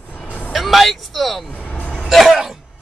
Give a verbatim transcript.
It makes them!